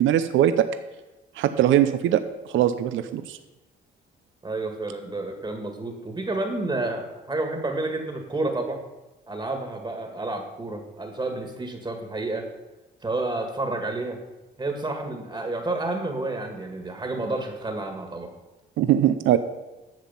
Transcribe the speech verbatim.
مارس هوايتك حتى لو هي مش مفيده، خلاص جابت لك فلوس. ايوه فعلا ده كلام مظبوط. وفي كمان آه، حاجه بحب اعملها جدا، الكوره طبعا. العبها بقى، العب كوره على- سواء بلاي ستيشن سواء في الحقيقه سواء اتفرج عليها. هي بصراحه من آه، يعتبر اهم هوايه عندي، يعني دي حاجه ما اقدرش اتخلى عنها طبعا.